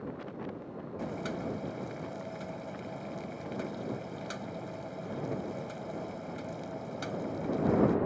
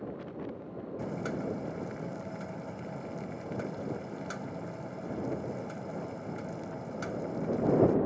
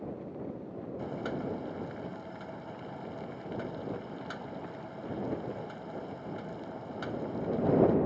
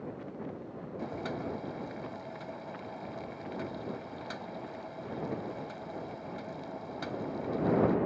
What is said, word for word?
(no speech)